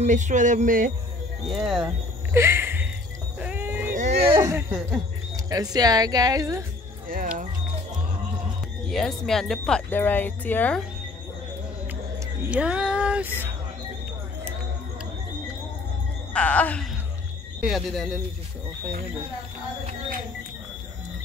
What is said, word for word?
Make sure that me, yeah. Yeah. You see our guys? Yeah. Yes, me and the pot there right here. Yes. Ah. Yeah, I did that. Let me just open it.